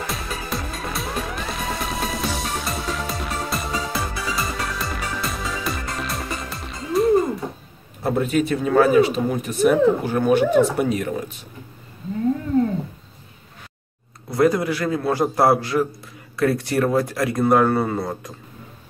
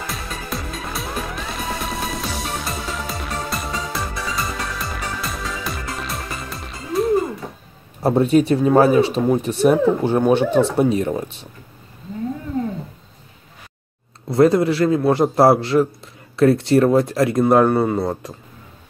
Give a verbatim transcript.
Обратите внимание, что мультисэмпл уже может транспонироваться. В этом режиме можно также корректировать оригинальную ноту.